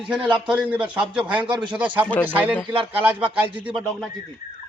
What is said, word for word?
লাভ থলিং দিবে সবচেয়ে ভয়ঙ্কর বিষয় সাপ হচ্ছে সাইলেন্ট কিলার, কালাজ বা কালচিতি বা ডগনা চিতি।